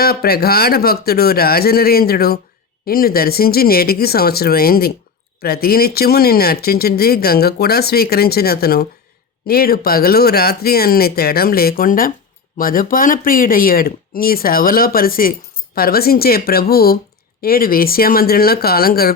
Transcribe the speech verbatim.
నా ప్రగాఢ భక్తుడు రాజనరేంద్రుడు నిన్ను దర్శించి నేటికి సంవత్సరం అయింది. ప్రతినిత్యము నిన్ను అర్చించింది గంగ కూడా స్వీకరించిన అతను నేడు పగలు రాత్రి అనే తేడా లేకుండా మధుపాన ప్రియుడయ్యాడు. నీ సేవలో పరిసి పరవశించే ప్రభువు నేడు వేశ్యామందిరంలో కాలం గడుపు